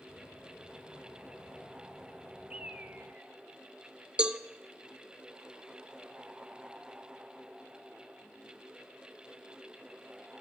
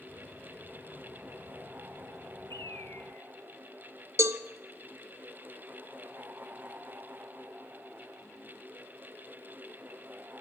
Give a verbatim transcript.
(no speech)